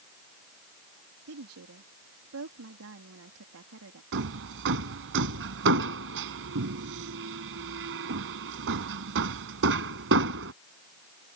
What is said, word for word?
Didn't shoot her. Broke my gun when I took that header down.